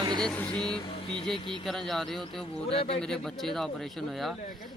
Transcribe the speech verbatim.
ਵੀਰੇ ਤੁਸੀਂ ਪੀਜੇ ਕੀ ਕਰਨ ਜਾ ਰਹੇ ਹੋ? ਤੇ ਉਹ ਬੋਲ ਰਿਹਾ ਕਿ ਮੇਰੇ ਬੱਚੇ ਦਾ ਆਪਰੇਸ਼ਨ ਹੋਇਆ